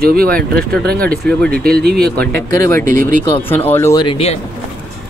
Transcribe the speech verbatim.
जो भी भाई इंटरेस्टेड रहेंगे डिस्प्ले पर डिटेल दी हुई है, कॉन्टैक्ट करें भाई। डिलीवरी का ऑप्शन ऑल ओवर इंडिया है।